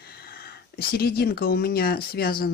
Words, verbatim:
Серединка у меня связана